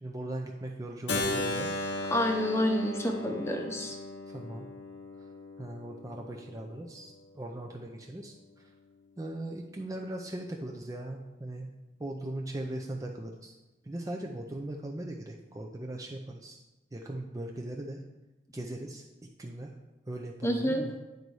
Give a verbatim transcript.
Şimdi buradan gitmek yorucu olabilir. Aynen aynen üç yapabiliriz. Tamam. Ha, oradan araba kiralarız. Oradan otele geçeriz. Ee, ilk günler biraz şeye takılırız ya. Hani Bodrum'un çevresine takılırız. Bir de sadece Bodrum'da kalmaya da gerek yok. Orada biraz şey yaparız. Yakın bölgeleri de gezeriz ilk günler. Öyle Hı yapalım, olur hı. mu?